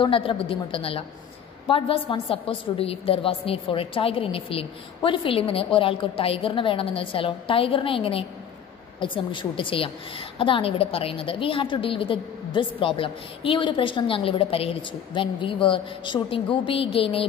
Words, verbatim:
അതുകൊണ്ട് അത്ര ബുദ്ധിമുട്ടൊന്നുമല്ല. What was one suppose to do if there was need for A tiger in A film? ഒരു ഫിലിമിന് ഒരാൾക്ക് ഒരു ടൈഗറിനെ വേണമെന്ന് വെച്ചാലോ, ടൈഗറിനെ എങ്ങനെ വെച്ച് നമുക്ക് ഷൂട്ട് ചെയ്യാം. അതാണ് ഇവിടെ പറയുന്നത്. We had to deal with this problem. ഈ ഒരു പ്രശ്നം ഞങ്ങൾ ഇവിടെ പരിഹരിച്ചു. When we were shooting Goofy ഗെയ്നെ